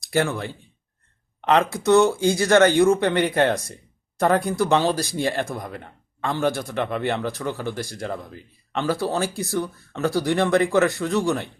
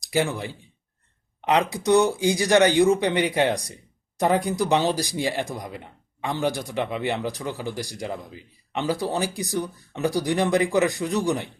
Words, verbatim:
কেন ভাই? আর তো এই যে যারা ইউরোপ আমেরিকায় আছে তারা কিন্তু বাংলাদেশ নিয়ে এত ভাবে না, আমরা যতটা ভাবি, আমরা ছোটখাটো দেশে যারা ভাবি, আমরা তো অনেক কিছু, আমরা তো দুই নম্বরই করার সুযোগও নাই।